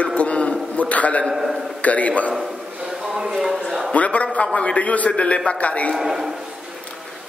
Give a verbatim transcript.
mudxalan karima mu ne borom xam-xam yi dañoo séddale bàkkaar yi